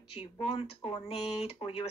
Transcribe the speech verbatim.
you want or need, or you